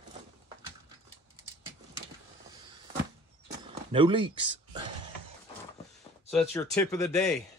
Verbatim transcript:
No leaks. So that's your tip of the day.